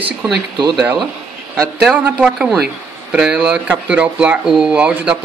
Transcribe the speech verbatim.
esse conector dela até lá na placa-mãe, para ela capturar o, o áudio da